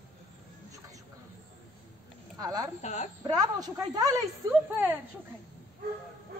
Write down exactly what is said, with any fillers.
Szukaj, szukaj. Alarm? Tak. Brawo, szukaj dalej, super! Szukaj.